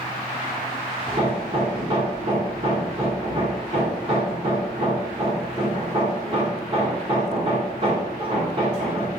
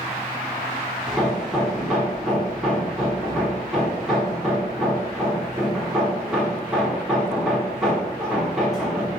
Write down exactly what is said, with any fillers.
(no speech)